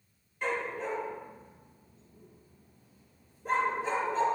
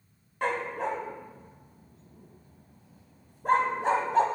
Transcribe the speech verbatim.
(no speech)